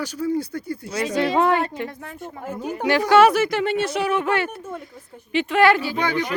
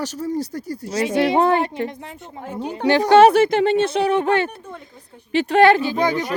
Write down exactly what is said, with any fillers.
А що ви мені статті ці читаєте? Не вказуйте мені, що робити. Підтвердіть.